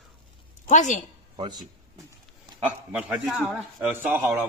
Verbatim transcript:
欢喜，欢喜。好，我们抬进去。呃，烧好了。